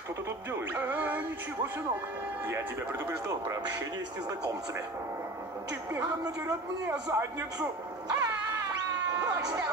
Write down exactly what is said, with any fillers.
Что ты тут делаешь? Э, ничего, сынок. Я тебя предупреждал про общение с незнакомцами. Теперь он надерет мне задницу.